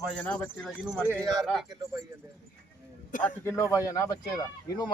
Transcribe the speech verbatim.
ਵਜਨ ਆ ਬੱਚੇ ਦਾ ਜਿਹਨੂੰ ਮਰਜ਼ੀ ਯਾਰ ਕਿਲੋ ਪਾਈ ਜਾਂਦੇ ਅੱਠ ਕਿਲੋ ਵਜਨ ਆ ਬੱਚੇ ਦਾ ਜਿਹਨੂੰ